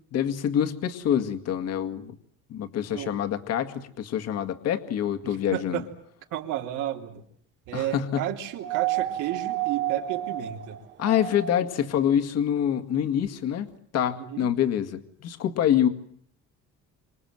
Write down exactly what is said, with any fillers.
Deve ser duas pessoas, então, né? O- Uma pessoa Não, chamada Kátia, outra pessoa chamada Pepe, ou eu tô viajando? calma lá, mano. É cacio, cacio é queijo e pepe é pimenta. Ah, é verdade, você falou isso no, no início, né? Tá, não, Uhum. beleza. Desculpa aí, o-